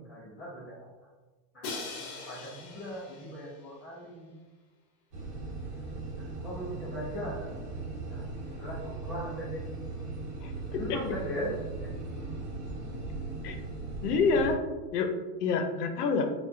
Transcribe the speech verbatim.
Karena berdarah. Pada juga jadi bayar dua kali. Kau belum bisa belajar. Langsung keluar dari itu kan ya? Iya, yuk, iya, nggak tahu ya.